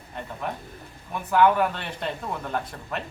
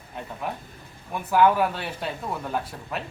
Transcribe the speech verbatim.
ಆಯ್ತಪ್ಪ. ಒಂದು ಸಾವಿರ ಅಂದರೆ ಎಷ್ಟಾಯಿತು? ಒಂದು ಲಕ್ಷ ರೂಪಾಯಿ